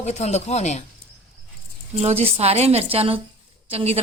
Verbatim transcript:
ਕਿੱਥੋਂ ਦਿਖਾਉਣੇ ਆ। ਲੋ ਜੀ ਸਾਰੇ ਮਿਰਚਾਂ ਨੂੰ ਚੰਗੀ ਤਰ੍ਹਾਂ